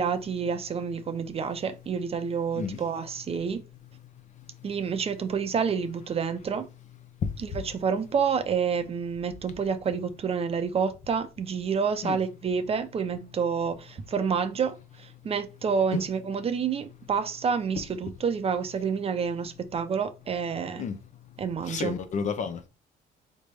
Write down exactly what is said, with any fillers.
a seconda di come ti piace. Io li taglio mm. tipo a sei, li, ci metto un po' di sale e li butto dentro, li faccio fare un po' e metto un po' di acqua di cottura nella ricotta, giro, sale mm. e pepe, poi metto formaggio, metto insieme ai pomodorini, pasta, mischio tutto, si fa questa cremina che è uno spettacolo e, mm. e mangio. Sì, mi è venuta fame.